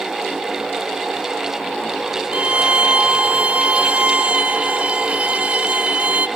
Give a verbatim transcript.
(no speech)